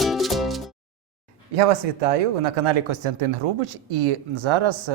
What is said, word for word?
Я вас вітаю, ви на каналі Костянтин Грубич, і зараз